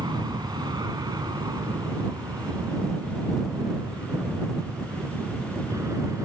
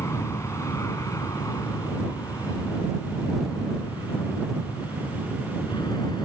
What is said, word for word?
(no speech)